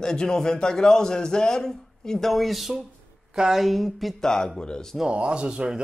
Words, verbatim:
de noventa graus é zero, então isso cai em Pitágoras. Nossa, senhor,